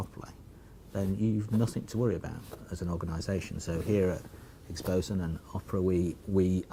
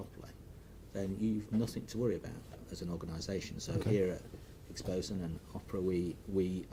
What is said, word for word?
properly, then you've nothing to worry about as an organisation. So okay. Here at Exposen and Opera, we we